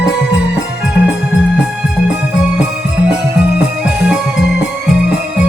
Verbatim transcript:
(no speech)